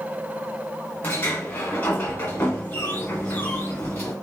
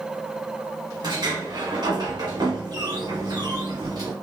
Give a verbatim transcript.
(no speech)